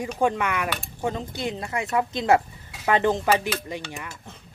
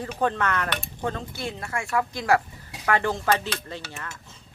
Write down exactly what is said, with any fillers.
ที่ทุกคนมาคนต้องกินนะคะชอบกินแบบปลาดงปลาดิบอะไรอย่างเงี้ย